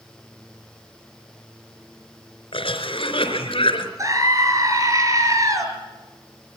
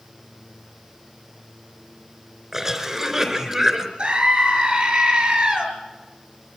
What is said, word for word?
(no speech)